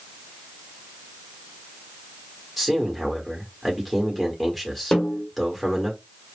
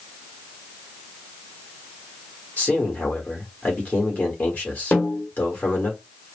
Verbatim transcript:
Soon, however, I became again anxious, though from another